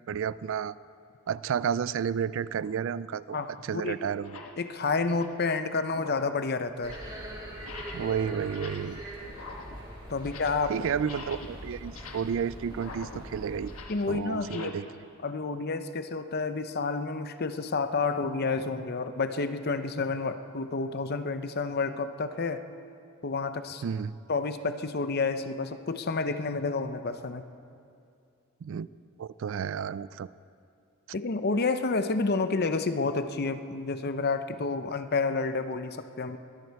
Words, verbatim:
बढ़िया अपना अच्छा खासा सेलिब्रेटेड करियर है उनका, तो हाँ, अच्छे से वही रिटायर हो गए। एक हाई नोट पे एंड करना वो ज्यादा बढ़िया रहता है। वही वही वही वही। तो अभी क्या ठीक है, आप, अभी मतलब ओडीआईस ओडीआईस टी ट्वेंटीज तो खेलेगा ही, लेकिन तो वही ना उसी अभी, में देख लेंगे। अभी ओडीआईस कैसे होता है, अभी साल में मुश्किल से सात आठ ओडीआईस होंगे और बचे भी twenty seven, two thousand twenty seven world cup तक है। तो वहां तक हम्म चौबीस पच्चीस ओडीआईस ही बस, अब कुछ समय देखने मिलेगा उन्हें बस हमें। हम्म, वो तो है यार मतलब। लेकिन ओडीआईस में वैसे भी दोनों की लेगेसी बहुत अच्छी है, जैसे विराट की तो अनपैरेलल्ड है, बोल नहीं सकते हम।